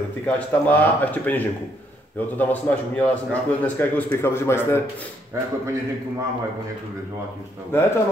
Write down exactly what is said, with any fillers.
Tykáč tam má a ještě peněženku. Jo, to tam vlastně máš uměl, já jsem trošku dneska jako spěchal, protože mají jste... Já jako peněženku mám a jako něco vyřovat tím stavu. Ne, tam